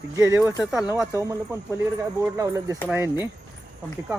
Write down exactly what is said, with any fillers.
गेल्या वर्ष चालणं वाचावं म्हणलं पण पलीकडे काय बोर्ड लावलं दिसत नाही यांनी. आमची का